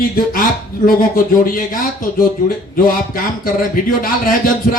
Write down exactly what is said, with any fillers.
आप लोगों को जोड़िएगा तो जो जुड़े जो आप काम कर रहे हैं वीडियो डाल रहे हैं जनसुराज